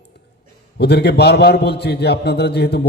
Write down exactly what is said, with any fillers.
ওদেরকে বারবার বলছি যে আপনারা যেহেতু